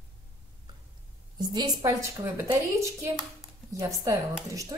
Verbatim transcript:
Здесь пальчиковые батареечки. Я вставила три штучки.